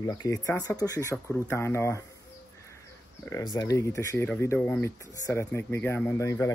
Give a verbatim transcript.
a kétszázhatos, és akkor utána ezzel végít is ér a videó, amit szeretnék még elmondani vele